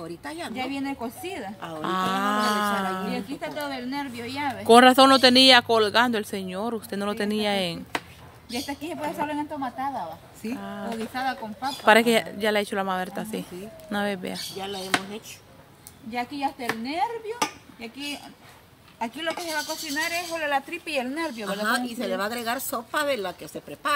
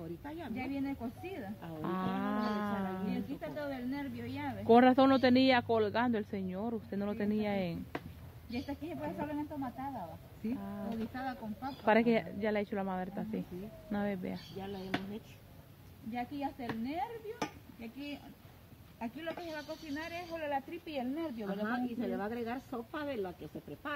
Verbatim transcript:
Ahorita ya no. Ya viene cocida. Ahorita ah. no, y aquí está todo el nervio ya, ¿ves? Con razón lo tenía colgando el señor. Usted no lo sí, tenía en... Y esta aquí se puede hacerlo en entomatada, ¿va? Sí. Ah. O guisada con papa. Parece que ya, ya la ha hecho la Maberta, sí. sí. Una vez vea. Ya la hemos hecho. Ya aquí ya está el nervio. Y aquí... Aquí lo que se va a cocinar es solo la tripa y el nervio, ¿verdad? Ajá, y se le va a agregar sopa de la que se prepara.